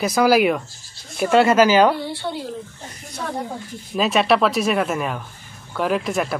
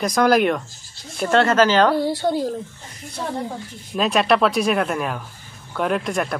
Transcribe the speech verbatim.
केसम लगे केत खाता नहीं नहीं चार्टा पच्चीस खाता नहीं करेक्ट चार्टा